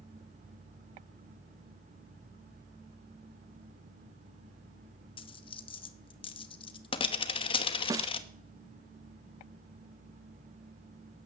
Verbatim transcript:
(no speech)